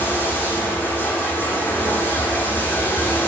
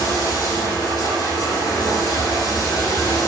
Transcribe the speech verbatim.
(no speech)